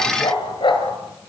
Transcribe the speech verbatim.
(no speech)